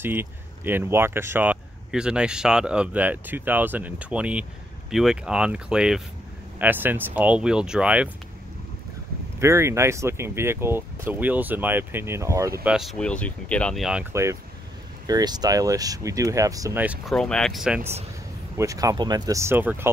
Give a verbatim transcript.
in Waukesha. Here's a nice shot of that two thousand twenty Buick Enclave Essence all-wheel drive. Very nice looking vehicle. The wheels, in my opinion, are the best wheels you can get on the Enclave. Very stylish. We do have some nice chrome accents which complement the silver color.